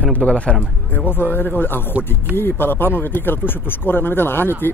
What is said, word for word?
είναι που το καταφέραμε. Εγώ θα έλεγα αγχωτική παραπάνω, γιατί κρατούσε το σκορ ένα μηδέν άνετη.